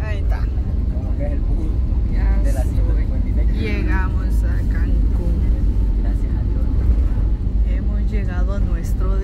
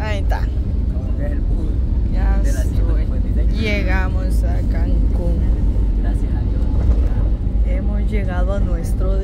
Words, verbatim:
Ahí está. Ya estoy. Llegamos a Cancún. Gracias a Dios. Hemos llegado a nuestro